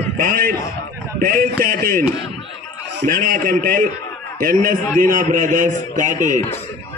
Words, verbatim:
twelve thirteen. Nana Kantal, N S Dina Brothers, thirty.